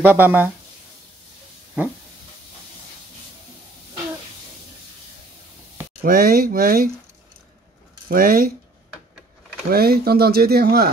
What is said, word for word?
Babaमा喂喂喂喂，东东接电话。